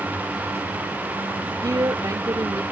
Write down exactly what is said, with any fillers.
Here I couldn't